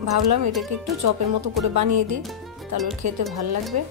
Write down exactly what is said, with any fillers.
ভাবলাম এটাকে একটু চপের মতো করে বানিয়ে দিই, তাহলে খেতে ভালো লাগবে।